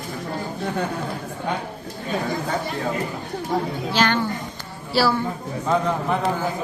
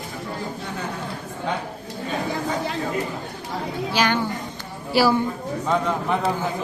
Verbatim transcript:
ยังยม